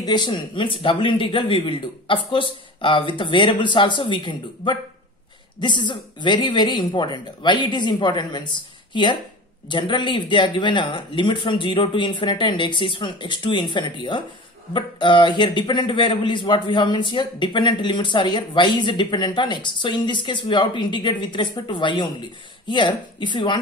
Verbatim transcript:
integration means double integral we will do. Of course, uh, with the variables also we can do. But this is a very very important. Why it is important means here generally if they are given a limit from zero to infinity and x is from x to infinity. Uh, but uh, here dependent variable is what we have means here dependent limits are here. Y is dependent on x. So in this case we have to integrate with respect to y only. Here if we want